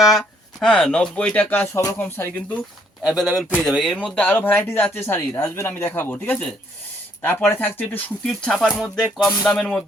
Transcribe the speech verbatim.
হ্যাঁ নব্বই টাকা সব রকম শাড়ি কিন্তু অ্যাভেলেবেল পেয়ে যাবে। এর মধ্যে আরো ভ্যারাইটিস আছে শাড়ির, আসবেন আমি দেখাবো, ঠিক আছে। তারপরে থাকছে একটু সুতির ছাপার মধ্যে কম দামের মধ্যে